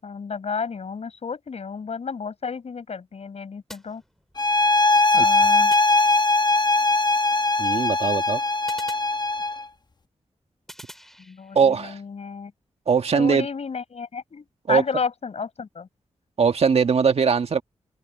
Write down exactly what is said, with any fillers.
हाँ, लगा रही हूँ, मैं सोच रही हूँ, मतलब बहुत सारी चीजें करती है लेडीज से तो। अच्छा। अ, हम्म बताओ बताओ। ओ, डोरी नहीं है। ऑप्शन दे। चूड़ी भी नहीं है। हाँ चलो ऑप्शन ऑप्शन दो। ऑप्शन दे दूंगा तो फिर आंसर